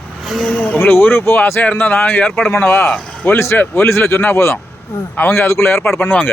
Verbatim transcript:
உங்களுக்கு ஊருக்கு போக ஆசையாக இருந்தால் நாங்கள் ஏற்பாடு பண்ணவா? போலீஸ் போலீஸில் சொன்னால் போதும், அவங்க அதுக்குள்ளே ஏற்பாடு பண்ணுவாங்க.